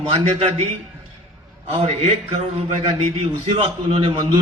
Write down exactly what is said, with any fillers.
मान्यता दी और एक करोड़ रुपए का निधि उसी वक्त उन्होंने मंजूर